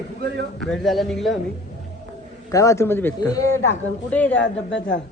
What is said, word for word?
भेट जायला निघलो आम्ही. काय बाथरूम मध्ये भेट? डाकण कुठे डब्याचा?